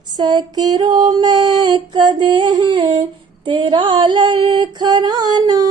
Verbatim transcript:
सैकड़ों में कदे हैं तेरा ललखराना।